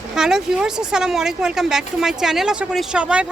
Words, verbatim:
Hello viewers, আসসালামু আলাইকুম, welcome back to my channel. আশা করি সবাই